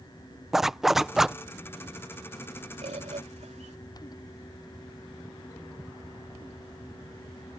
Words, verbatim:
(no speech)